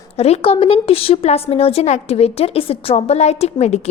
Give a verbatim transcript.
Recombinant tissue plasminogen activator is a thrombolytic medication.